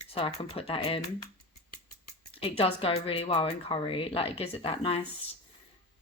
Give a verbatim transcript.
so I can put that in. It does go really well in curry, like it gives it that nice